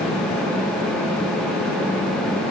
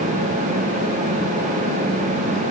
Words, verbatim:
(no speech)